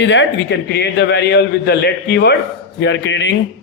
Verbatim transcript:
that we can create the variable with the let keyword. We are creating